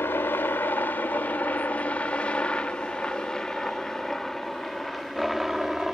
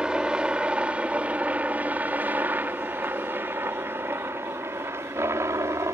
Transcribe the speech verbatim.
(no speech)